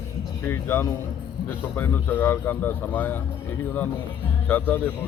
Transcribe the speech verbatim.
ਸ਼ਹੀਦਾਂ ਨੂੰ ਦੇ ਸੁਪਨੇ ਨੂੰ ਸਾਕਾਰ ਕਰਨ ਦਾ ਸਮਾਂ ਆ। ਇਹੀ ਉਹਨਾਂ ਨੂੰ ਸ਼ਰਧਾ ਦੇ ਫੁੱਲ